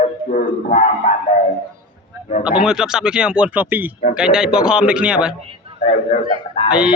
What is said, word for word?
เอาประมือกลับซับด้วยขี้ยางปวนฟลอปปี้ไก่ได้ปอกหอมด้วยขี้ยางไปไอ